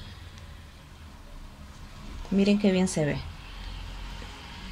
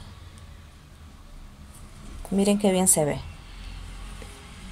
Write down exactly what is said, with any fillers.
Miren qué bien se ve.